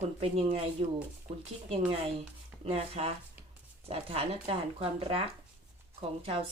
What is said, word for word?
คุณเป็นยังไงอยู่คุณคิดยังไงนะคะสถานการณ์ความรักของชาว